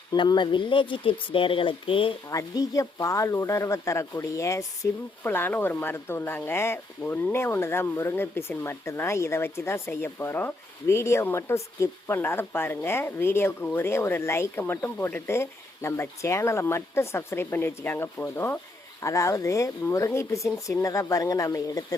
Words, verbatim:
நம்ம village tips நேயர்களுக்கு அதிக பால் உணர்வை தரக்கூடிய சிம்பிளான ஒரு மருத்துவம் தாங்க. ஒன்றே ஒன்று தான், முருங்கை பிசின் மட்டும்தான். இதை வச்சு தான் செய்ய போகிறோம். வீடியோ மட்டும் ஸ்கிப் பண்ணாத பாருங்கள். வீடியோவுக்கு ஒரே ஒரு லைக்கை மட்டும் போட்டுட்டு நம்ம சேனலை மட்டும் சப்ஸ்கிரைப் பண்ணி வச்சுக்காங்க போதும். அதாவது முருங்கை பிசின் சின்னதாக பாருங்கள் நம்ம எடுத்து